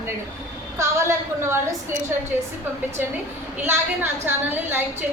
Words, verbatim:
కావాలనుకున్న వాళ్ళు screen shot చేసి పంపించండి. ఇలాగే నా ఛానల్ని లైక్ చేయండి.